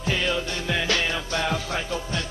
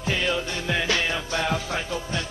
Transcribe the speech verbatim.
Tailed in the hand by a psychopath.